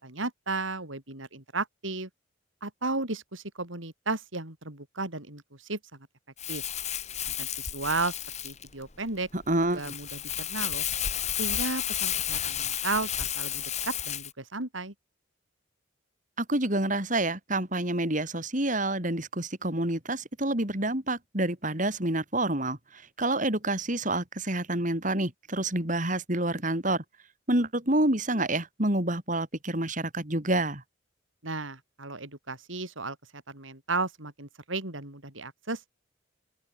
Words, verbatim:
cerita nyata, webinar interaktif, atau diskusi komunitas yang terbuka dan inklusif sangat efektif. Konten visual seperti video pendek Heeh. juga mudah dicerna loh, sehingga pesan kesehatan mental terasa lebih dekat dan juga santai. Aku juga ngerasa ya, kampanye media sosial dan diskusi komunitas itu lebih berdampak daripada seminar formal. Kalau edukasi soal kesehatan mental nih terus dibahas di luar kantor, menurutmu bisa nggak ya mengubah pola pikir masyarakat juga? Nah, kalau edukasi soal kesehatan mental semakin sering dan mudah diakses,